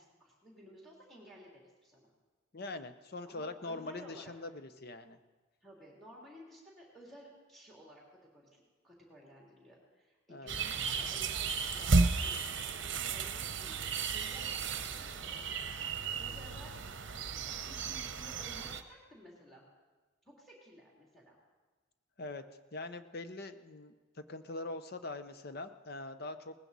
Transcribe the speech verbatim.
Aslında günümüzde olsa engelli deriz biz ona. Yani sonuç Ama olarak özel normalin dışında olarak birisi yani. tabii normalin dışında ve özel kişi olarak kategorisi kategorilendiriliyor. E, Evet. günümüzde aslında özel kişiler değil, özel kişi özel kişi olmuyor. Mesela ben Türk kültürünü övmek isterdim mesela. Çok zekiler mesela. Evet. Yani belli m, takıntıları olsa dahi mesela e, daha çok